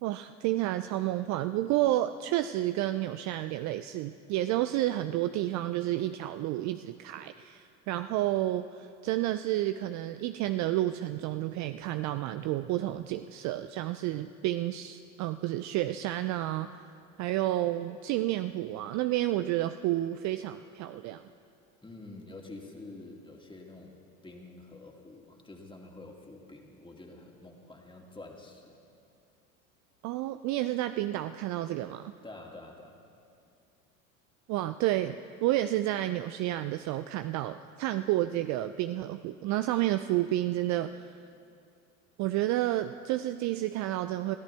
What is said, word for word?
哇，听起来超梦幻。不过确实跟纽西兰有点类似，也都是很多地方就是一条路一直开，然后真的是可能一天的路程中就可以看到蛮多不同的景色，像是冰，呃，不是雪山啊，还有镜面湖啊，那边我觉得湖非常漂亮。嗯，尤其是有些那种冰河湖嘛，就是上面会有浮冰，我觉得很梦幻，像钻石。哦，你也是在冰岛看到这个吗？对啊，对啊，对啊。哇，对，我也是在纽西兰的时候看到看过这个冰河湖，那上面的浮冰真的，我觉得就是第一次看到，真的会